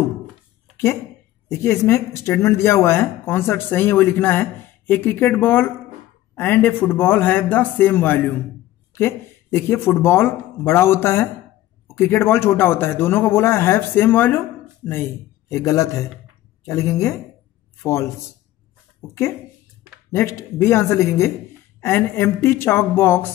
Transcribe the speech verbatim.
ठीक है, देखिए इसमें एक स्टेटमेंट दिया हुआ है, कौन सा सही है वो लिखना है। ए cricket ball and A football have the same volume. Okay, देखिए फुटबॉल बड़ा होता है, क्रिकेट बॉल छोटा होता है, दोनों को बोला है हैव सेम वॉल्यूम, नहीं, ये गलत है, क्या लिखेंगे, false. Okay, next B answer लिखेंगे, एन एम्प्टी चॉक बॉक्स